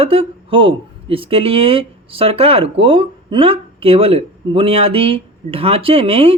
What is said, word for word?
हो। इसके लिए सरकार को न केवल बुनियादी ढांचे में